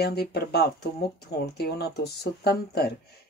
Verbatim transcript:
ਦੇ ਪ੍ਰਭਾਵ ਤੋਂ ਮੁਕਤ ਹੋਣ ਤੇ ਉਹਨਾਂ ਤੋਂ ਸੁਤੰਤਰ